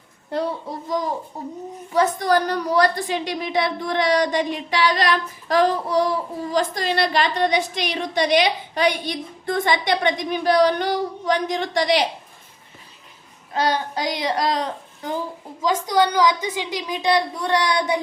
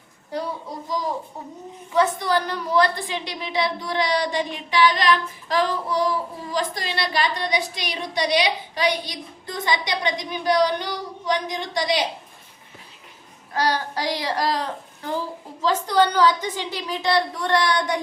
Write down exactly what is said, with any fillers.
ವಸ್ತುವನ್ನು ಮೂವತ್ತು ಸೆಂಟಿಮೀಟರ್ ದೂರದಲ್ಲಿಟ್ಟಾಗ ವಸ್ತುವಿನ ಗಾತ್ರದಷ್ಟೇ ಇರುತ್ತದೆ. ಇದು ಸತ್ಯ ಪ್ರತಿಬಿಂಬವನ್ನು ಹೊಂದಿರುತ್ತದೆ. ವಸ್ತುವನ್ನು ಹತ್ತು ಸೆಂಟಿಮೀಟರ್ ದೂರದಲ್ಲಿ